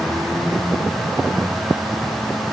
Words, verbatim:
(no speech)